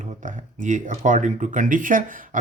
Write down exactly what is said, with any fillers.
होता है। ये अकॉर्डिंग टू कंडीशन